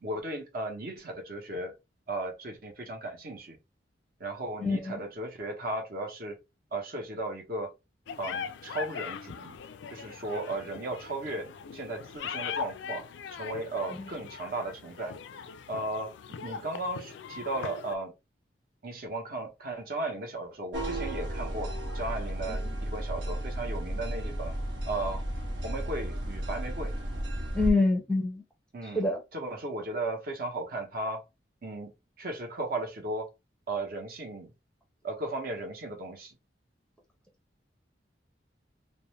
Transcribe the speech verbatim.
我对呃尼采的哲学呃最近非常感兴趣。然后尼采的嗯哲学它主要是呃涉及到一个嗯超人主义，就是说呃人要超越现在自身的状况，成为呃更强大的存在。呃，你刚刚提到了呃你喜欢看看张爱玲的小说，我之前也看过张爱玲的一本小说，非常有名的那一本呃《红玫瑰与白玫瑰》。嗯嗯，是嗯，的。这本书我觉得非常好看，它嗯确实刻画了许多呃人性呃各方面人性的东西。